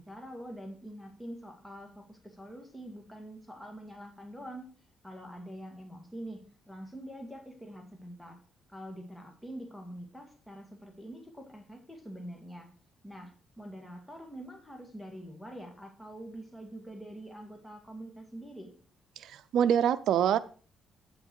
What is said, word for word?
cara lo dan ingatin soal fokus ke solusi, bukan soal menyalahkan doang. Kalau ada yang emosi nih, langsung diajak istirahat sebentar. Kalau diterapin di komunitas, cara seperti ini cukup efektif sebenarnya. Nah, moderator memang harus dari luar ya, atau bisa juga dari anggota komunitas sendiri? Moderator